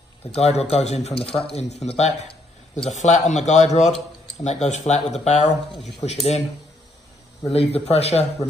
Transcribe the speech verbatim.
The guide rod goes in from the front, in from the back. There's a flat on the guide rod, and that goes flat with the barrel as you push it in. Relieve the pressure.